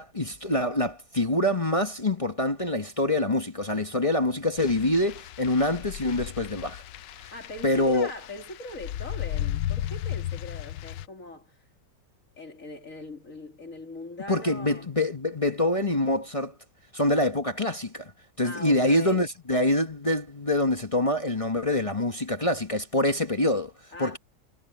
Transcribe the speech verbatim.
la, la figura más importante en la historia de la música. O sea, la historia de la música se divide en un antes y un después de Bach. Ah, pensé, Pero... que era, pensé que era Beethoven. ¿Por qué pensé que era? O sea, es como en, en, en, el, en el mundano... Porque Be- Be- Be- Beethoven y Mozart son de la época clásica. Entonces, ah, y de ahí okay. es donde, de ahí de, de, de donde se toma el nombre de la música clásica. Es por ese periodo. Ah. Porque